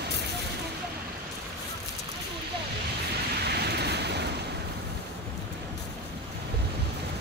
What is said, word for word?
(no speech)